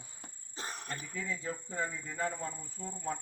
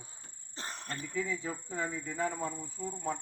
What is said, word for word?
అందుకే నేను చెప్తున్నాను, ఈ దినాన్ని మనం ఉసూరు